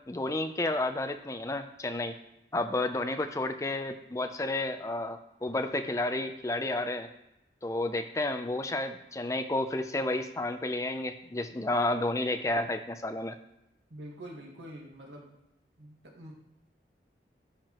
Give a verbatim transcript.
धोनी के आधारित नहीं है ना चेन्नई। अब धोनी को छोड़ के बहुत सारे अ, उभरते खिलाड़ी खिलाड़ी आ रहे हैं, तो देखते हैं वो शायद चेन्नई को फिर से वही स्थान पे ले आएंगे जिस जहाँ धोनी लेके आया था इतने सालों में। बिल्कुल बिल्कुल। मतलब